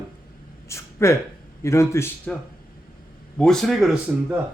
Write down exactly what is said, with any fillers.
축배 이런 뜻이죠. 모습에 그렇습니다.